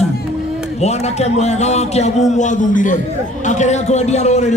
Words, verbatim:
Mwanake mwega wa Kiambu mwathurire akĩrega kwendia rũrĩrĩ